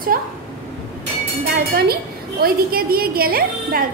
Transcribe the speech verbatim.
ডালকনি ওই দিকে দিয়ে গেলে